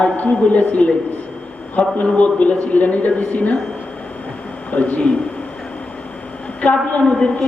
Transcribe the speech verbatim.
আর কি বলে চিল্লাইছি, খতমে নবুয়ত বলে চিল্লানি দিছি না? জি, কাদিয়ানীদেরকে